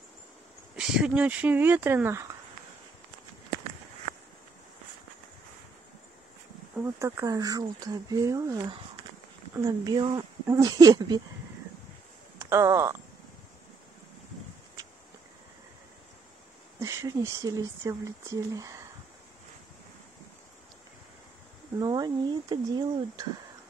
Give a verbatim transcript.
Сегодня очень ветрено. Вот такая желтая береза на белом небе. А. Еще не все листья влетели. Но они это делают.